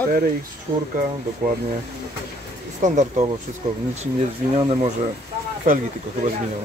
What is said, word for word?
R X cztery, dokładnie. Standardowo wszystko, nic nie zmienione, może felgi tylko chyba zmienione.